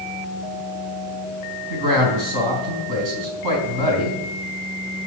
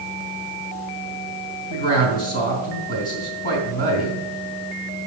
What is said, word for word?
The ground was soft, in places quite muddy.